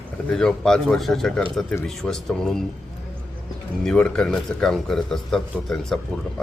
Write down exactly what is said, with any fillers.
आणि ते जेव्हा पाच वर्षाच्या करता ते विश्वस्त म्हणून निवड करण्याचं काम करत असतात तो त्यांचा पूर्ण